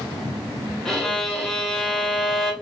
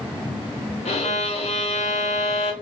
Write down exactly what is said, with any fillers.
(no speech)